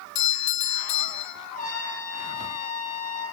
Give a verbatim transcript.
(no speech)